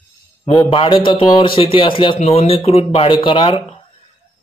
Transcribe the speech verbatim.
व भाडेतत्त्वावर शेती असल्यास नोंदणीकृत भाडे करार